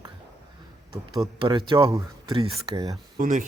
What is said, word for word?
Тобто від перетягу тріскає. У них